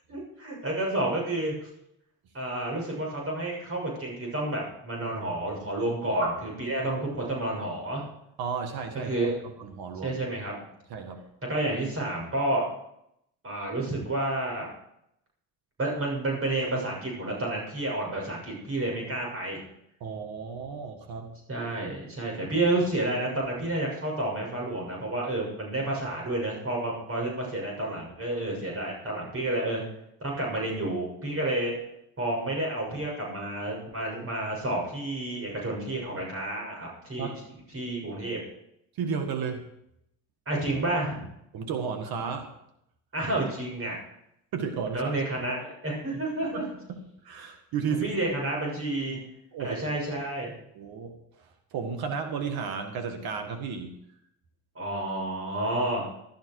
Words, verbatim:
แล้วก็สองก็คืออ่ารู้สึกว่าเขาต้องให้เข้ากฎเกณฑ์คือต้องแบบมานอนหอหอรวมก่อนคือปีแรกต้องทุกคนต้องนอนหออ๋อใช่ใช่ก็คือใช่ต้องคนหอรวใช่มใช่ไหมครับใช่ครับแล้วก็อย่างที่สามก็อ่ารู้สึกว่ามันมันมันเป็นเรียนภาษาอังกฤษหมดแล้วตอนนั้นพี่อ่อนภาษาอังกฤษพี่เลยไม่กล้าไปอ๋อครับใช่ใช่แต่พี่ก็เสียดายนะตอนนั้นพี่น่าจะเข้าต่อแม่ฟ้าหลวงนะเพราะว่าเออมันได้ภาษาด้วยนะพอมาพอเรื่องมาเสียดายตอนหลังก็เออเสียดายตอนหลังพี่ก็เลยเออต้องกลับมาเรียนอยู่พี่ก็เลยพอไม่ได้เอาพี่ก็กลับมามามาสอบที่เอกชนที่หอการค้าอะครับที่ฮะที่ที่กรุงเทพที่เดียวกันเลยอ่ะจริงป่ะผมจบหอการค้า อ้าวจริงอ่ะ เด็กหอการน้องค้าเรียนคณะ ยูทีซีพี่เรียนคณะบัญชีอ่าโอ้โหใช่ใช่ผมคณะบริหารการจัดการครับพี่อ๋อ